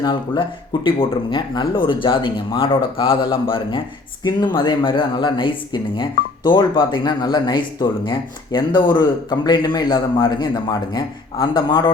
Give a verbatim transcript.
நாளுக்குள்ளே குட்டி போட்டுருமுங்க. நல்ல ஒரு ஜாதிங்க. மாடோட காதெல்லாம் பாருங்கள், ஸ்கின்னும் அதே மாதிரி தான் நல்லா நைஸ் ஸ்கின்னுங்க. தோல் பார்த்திங்கன்னா நல்லா நைஸ் தோலுங்க. எந்த ஒரு கம்ப்ளைண்ட்டுமே இல்லாத மாடுங்க இந்த மாடுங்க. அந்த மாடோட